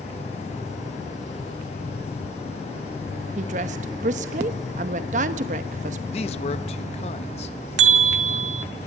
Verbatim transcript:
He dressed briskly and went down to breakfast. These were two kinds.